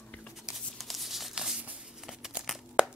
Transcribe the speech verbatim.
(no speech)